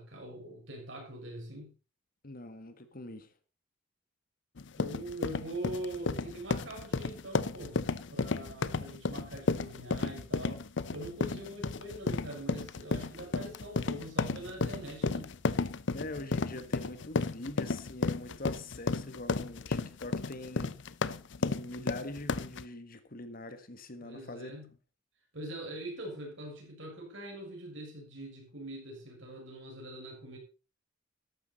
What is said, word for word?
O tentáculo dele assim? Não, nunca comi. Eu vou ter que marcar um dia então, pô, pra gente marcar de cozinhar e tal. Eu não cozinho muito bem não, cara, mas eu acho que dá pra testar um pouco, só que na internet, né? É, hoje em dia tem muito vídeo, assim, é muito acesso, igual no TikTok tem milhares de vídeos de, de culinária assim, ensinando pois a fazer é. tudo. Pois é, então, foi por causa do TikTok que eu caí no vídeo desse de, de comida, assim, eu tava dando umas olhadas na comida.